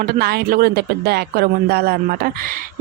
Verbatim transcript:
అంటే నా ఇంట్లో కూడా ఇంత పెద్ద యాక్వేరియం ఉండాలన్నమాట.